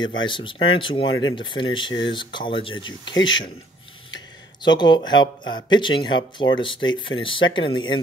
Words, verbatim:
advice of his parents who wanted him to finish his college education. Sokol helped, uh, pitching helped Florida State finish second in the N